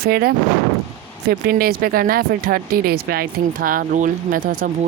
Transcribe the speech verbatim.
फिर fifteen days पे करना है, फिर थर्टी डेज़ पे आई थिंक था रूल, मैं थोड़ा सा भूल